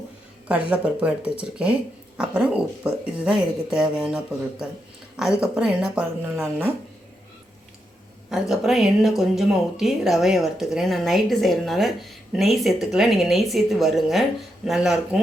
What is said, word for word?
கடலைப்பருப்பு எடுத்து வச்சுருக்கேன், அப்புறம் உப்பு. இதுதான் இதுக்கு தேவையான பொருட்கள். அதுக்கப்புறம் என்ன பண்ணலான்னா, அதுக்கப்புறம் எண்ணெய் கொஞ்சமாக ஊற்றி ரவையை வறுத்துக்கிறேன். நான் நைட்டு செய்கிறதுனால நெய் சேர்த்துக்கல, நீங்கள் நெய் சேர்த்து வருங்க, நல்லாயிருக்கும்.